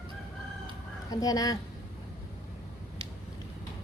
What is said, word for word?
คันเทนะ